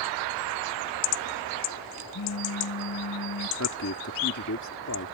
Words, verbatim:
That gave the huge groups of